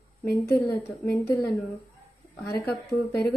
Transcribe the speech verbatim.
మెంతులతో మెంతులను అరకప్పు పెరుగు